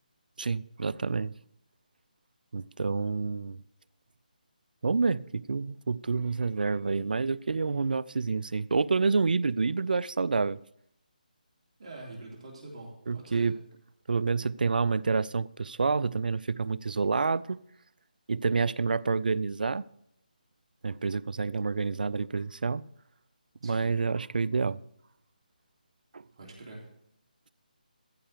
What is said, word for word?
Sim, exatamente. Então, vamos ver o que, que o futuro nos reserva aí. Mas eu queria um home officezinho, sim. Ou pelo menos um híbrido. Híbrido eu acho saudável. É, híbrido pode ser bom. Pode ser. Porque pelo menos você tem lá uma interação com o pessoal, você também não fica muito isolado. E também acho que é melhor para organizar. A empresa consegue dar uma organizada ali presencial. Sim, Mas eu acho que é o ideal. pode crer.